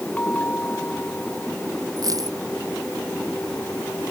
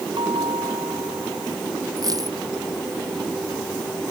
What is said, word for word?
(no speech)